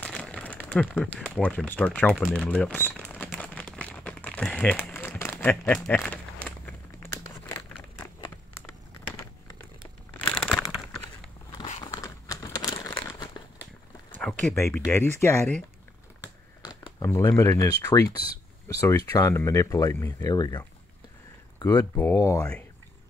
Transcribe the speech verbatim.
Watch him start chomping them lips. Okay, baby daddy's got it. I'm limiting his treats, so he's trying to manipulate me. There we go. Good boy.